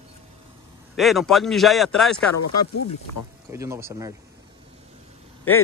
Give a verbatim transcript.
Ei, não pode mijar aí atrás, cara. O local é público. Ó, caiu de novo essa merda.